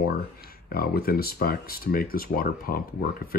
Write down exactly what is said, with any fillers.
more uh, within the specs to make this water pump work efficiently.